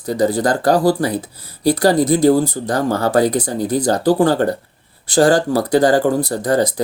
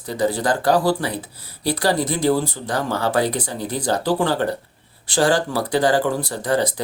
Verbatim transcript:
ते दर्जेदार का होत नाहीत? इतका निधी देऊन सुद्धा महापालिकेचा निधी जातो कुणाकडं? शहरात मक्तेदाराकडून सध्या रस्ते